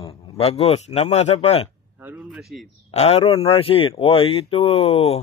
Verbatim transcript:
Bagus. Nama siapa? Harun Rashid. Harun Rashid. Wah, itu